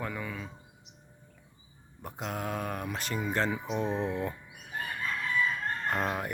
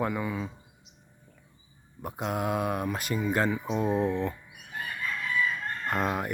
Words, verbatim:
anong baka machine gun o uh,